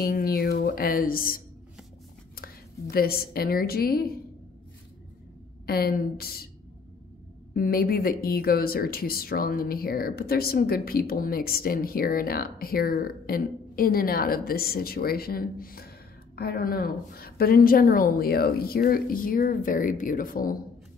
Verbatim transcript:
seeing you as this energy, and maybe the egos are too strong in here, but there's some good people mixed in here and out, here and in and out of this situation. I don't know. But in general, Leo, you're you're very beautiful.